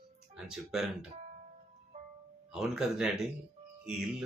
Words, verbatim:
అని చెప్పారంట. అవును కదా డాడీ, ఈ ఇల్లు